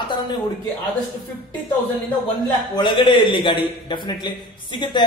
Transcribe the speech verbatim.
ಆ ತರನೇ ಹುಡುಕಿ ಆದಷ್ಟು ಫಿಫ್ಟಿ ತೌಸಂಡ್ ಇಂದ ಒನ್ ಲ್ಯಾಕ್ ಒಳಗಡೆ ಇರಲಿ ಗಾಡಿ ಡೆಫಿನೆಟ್ಲಿ ಸಿಗುತ್ತೆ.